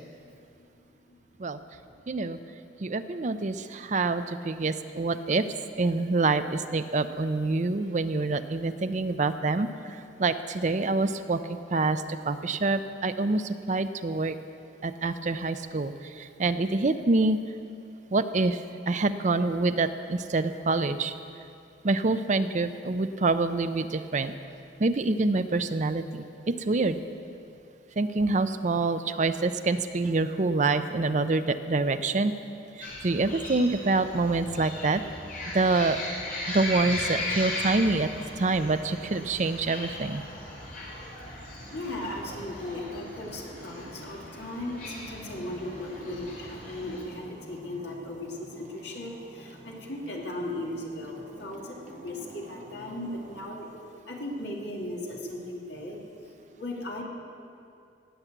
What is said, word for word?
Well, you know, you ever notice how the biggest what ifs in life sneak up on you when you're not even thinking about them? Like today, I was walking past a coffee shop I almost applied to work at after high school, and it hit me, what if I had gone with that instead of college? My whole friend group would probably be different, maybe even my personality. It's weird. Thinking how small choices can spin your whole life in another di- direction. Do you ever think about moments like that? The the ones that feel tiny at the time, but you could have changed everything. Yeah, absolutely. I get those thoughts all the time. Sometimes I wonder what would have happened if I hadn't taken that overseas internship. I turned that down years ago. It felt risky back then, but now I think maybe I missed something big. When I